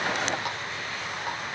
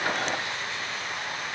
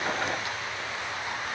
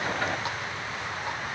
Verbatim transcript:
(no speech)